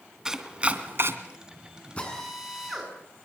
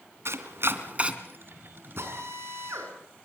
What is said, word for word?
(no speech)